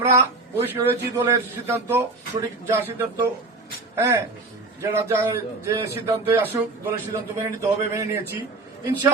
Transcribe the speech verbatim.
আমরা পরিষ্কার হয়েছি দলের সিদ্ধান্ত সঠিক যা সিদ্ধান্ত হ্যাঁ যারা যে সিদ্ধান্তই আসুক দলের সিদ্ধান্ত মেনে নিতে হবে মেনে নিয়েছি ইনশাআল্লাহ।